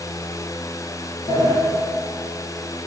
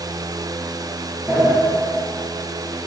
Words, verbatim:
(no speech)